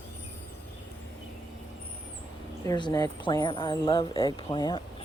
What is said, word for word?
There's an eggplant. I love eggplant.